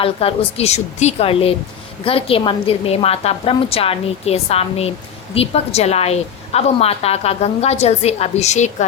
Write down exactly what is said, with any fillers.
डालकर उसकी शुद्धि कर ले। घर के मंदिर में माता ब्रह्मचारिणी के सामने दीपक जलाए। अब माता का गंगा जल से अभिषेक कर